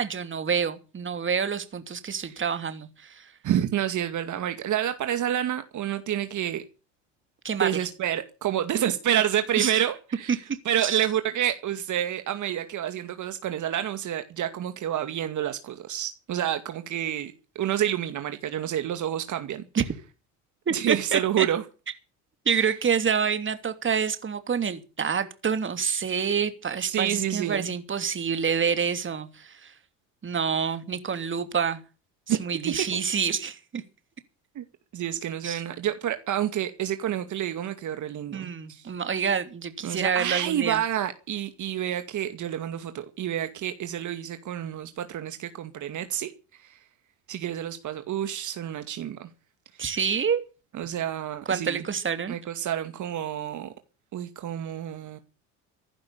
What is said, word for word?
Yo no veo, no veo los puntos que estoy trabajando. No, sí, es verdad, marica. La verdad, para esa lana uno tiene que Quemarla. desesper como desesperarse primero, pero le juro que usted a medida que va haciendo cosas con esa lana, o sea, ya como que va viendo las cosas. O sea, como que uno se ilumina, marica, yo no sé, los ojos cambian. Sí, se lo juro. Yo creo que esa vaina toca es como con el tacto, no sé, pa- es, Sí, parce, es sí, que me parece sí. imposible ver eso. No, ni con lupa, es muy difícil. Sí, es que no se ve nada. Yo, pero- aunque ese conejo que le digo me quedó re lindo. Mm, ma- Oiga, yo O sea, quisiera verlo algún ¡ay, día. vaga! Y, y vea que, yo le mando foto, y vea que ese lo hice con unos patrones que compré en Etsy. Si quieres se los paso. Ush, son una chimba. ¿Sí? O sea, ¿Cuánto le sí, me costaron? costaron como, uy, como